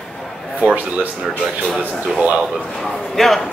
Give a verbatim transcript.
force the listener to actually listen to a whole album. Yeah.